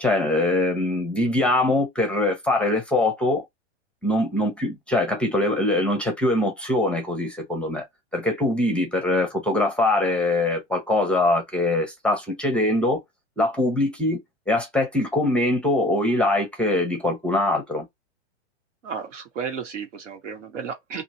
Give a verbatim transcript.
cioè, ehm, viviamo per fare le foto, non non più cioè capito, le le non c'è più emozione così secondo me, perché tu vivi per fotografare qualcosa che sta succedendo, la pubblichi e aspetti il commento o i like di qualcun altro. Ah, su quello sì, possiamo aprire una bella